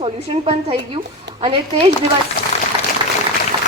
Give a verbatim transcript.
solution પણ થઈ ગયું અને તે જ દિવસ